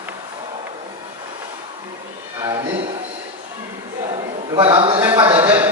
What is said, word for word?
À, đúng rồi, nó sẽ qua được chứ.